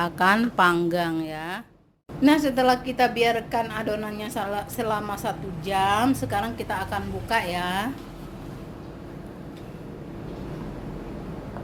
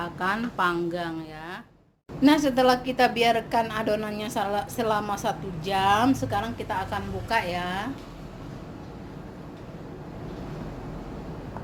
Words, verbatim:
akan panggang ya. Nah, setelah kita biarkan adonannya selama satu jam, sekarang kita akan buka ya.